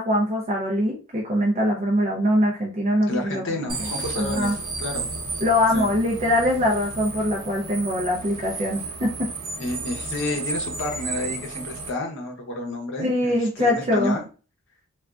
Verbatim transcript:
Juan Fosaroli, que comenta la Fórmula uno, un argentino. No el argentino, lo... Juan Fosaroli, uh-huh. Claro. Lo amo, sí. Literal es la razón por la cual tengo la aplicación. Y, y sí, tiene su partner ahí que siempre está, no recuerdo el nombre. Sí, este, Chacho.